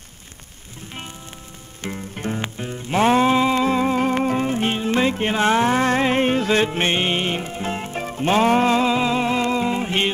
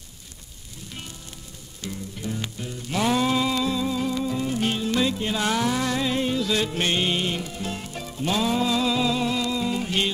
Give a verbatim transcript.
Ma, he's making eyes at me. Ma,